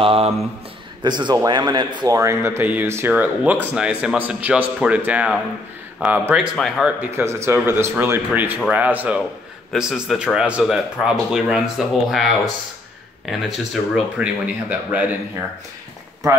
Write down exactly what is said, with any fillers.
Um, this is a laminate flooring that they used here. It looks nice. They must have just put it down. Uh, breaks my heart because it's over this really pretty terrazzo. This is the terrazzo that probably runs the whole house, and it's just a real pretty when you have that red in here.